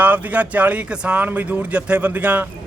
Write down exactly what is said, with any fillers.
ਪੰਜਾਬ ਦੀਆਂ ਚਾਲੀ ਕਿਸਾਨ ਮਜ਼ਦੂਰ ਜਥੇਬੰਦੀਆਂ